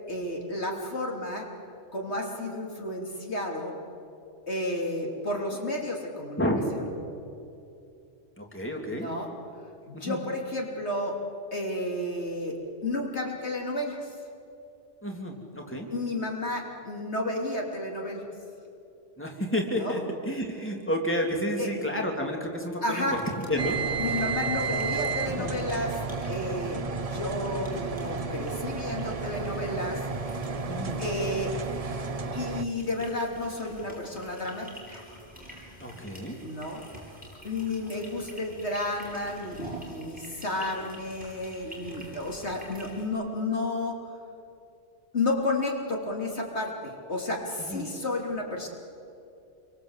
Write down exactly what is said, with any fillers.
eh, la forma como ha sido influenciado eh, por los medios de comunicación. Ok, ok. ¿No? Yo, por ejemplo, eh, nunca vi telenovelas. Uh-huh. Okay. Mi mamá no veía telenovelas. ¿No? Ok, ok, sí, sí, claro, también creo que es un factor Ajá. importante, ¿no? Mi mamá no veía telenovelas, eh, yo crecí viendo telenovelas, eh, y de verdad no soy una persona dramática. Ok. ¿No? Ni me gusta el drama, ni victimizarme, ni, o sea, no, no, no, no conecto con esa parte, o sea, sí soy una persona